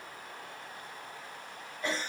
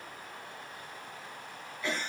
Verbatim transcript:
(no speech)